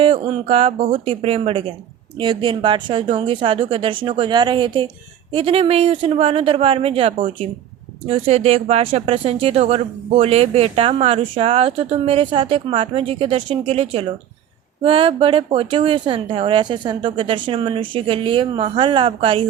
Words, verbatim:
उनका बहुत ही प्रेम बढ़ गया। एक दिन बादशाह ढोंगी साधु के दर्शनों को जा रहे थे। इतने में ही हुसैन बानो दरबार में जा पहुंची। उसे देख बादशाह प्रसन्नचित होकर बोले, बेटा मारुशा, आज तो तुम मेरे साथ एक महात्मा जी के दर्शन के लिए चलो। वह बड़े पहुंचे हुए संत हैं और ऐसे संतों के दर्शन मनुष्य के लिए महान लाभकारी